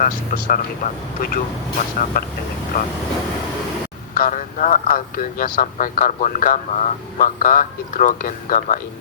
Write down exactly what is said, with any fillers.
sebesar lima puluh tujuh massa per elektron. Karena alkilnya sampai karbon gamma, maka hidrogen gamma ini